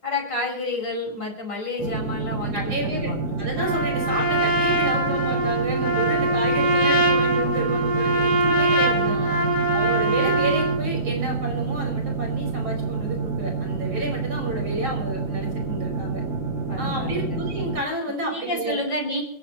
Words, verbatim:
ஆனா காய்கறிகள் மத்த மளிகை ஜாமான்லாம் வாங்கி கடையவே அததான் சொல்றேன் சாப்பிட்ட தண்ணியே விடாம போக மாட்டாங்க நம்ம அந்த காய்கறிகள் வாங்கிட்டு தருவாங்க அவங்களோட வேலை வேலைக்கு போய் என்ன பண்ணுமோ அதை மட்டும் பண்ணி சம்பாதிச்சு கொண்டு வந்து கொடுக்குற அந்த வேலை மட்டும் தான் அவங்களோட வேலையா அவங்க நினைச்சிட்டு இருந்திருக்காங்க அப்படி இருக்கும்போது என் கணவர் வந்து நீங்க சொல்லுங்க நீ